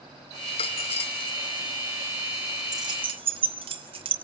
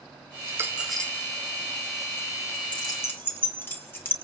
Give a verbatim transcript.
(no speech)